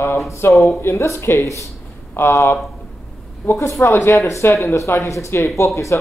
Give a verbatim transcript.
Um, so in this case, uh, what Christopher Alexander said in this nineteen sixty-eight book is that